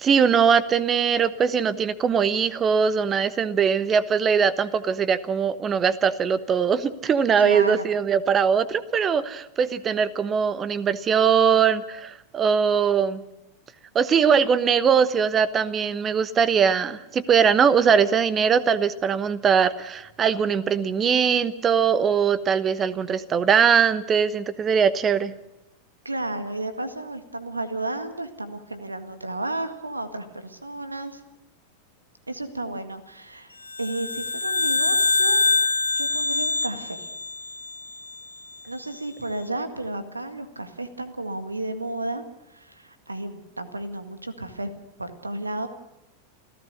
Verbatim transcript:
Si uno va a tener, o pues si uno tiene como hijos o una descendencia, pues la idea tampoco sería como uno gastárselo todo de una vez, así de un día para otro, pero pues sí tener como una inversión o, o sí, o algún negocio, o sea, también me gustaría, si pudiera, ¿no? Usar ese dinero tal vez para montar algún emprendimiento o tal vez algún restaurante, siento que sería chévere. Claro, y de paso nos estamos ayudando, estamos generando trabajo a otras personas. Eso está bueno. Eh, si fuera un negocio, yo pondría un café. No sé si por allá, pero acá los cafés están como muy de moda. Ahí están poniendo muchos cafés por todos lados.